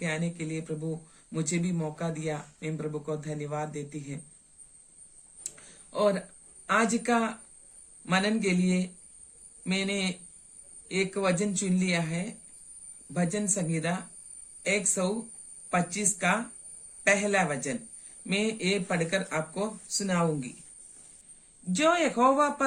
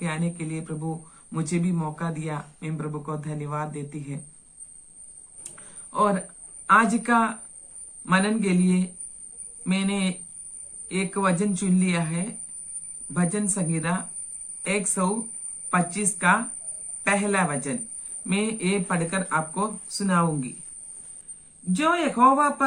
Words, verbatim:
के आने के लिए प्रभु मुझे भी मौका दिया, मैं प्रभु को धन्यवाद देती है। और आज का मनन के लिए मैंने एक वचन चुन लिया है, भजन संहिता एक सौ पच्चीस का पहला वचन। मैं ये पढ़कर आपको सुनाऊंगी। जो यहोवा